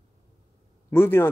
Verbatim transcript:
Moving on